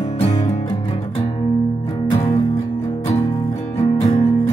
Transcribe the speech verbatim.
(no speech)